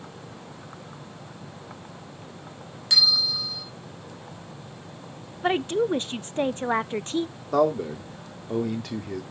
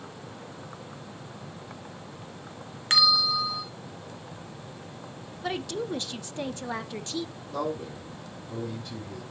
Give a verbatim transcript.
But I do wish you'd stay till after tea. Talvez, owing to his